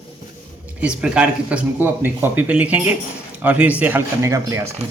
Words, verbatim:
इस प्रकार के प्रश्न को अपनी कॉपी पे लिखेंगे और फिर इसे हल करने का प्रयास करें।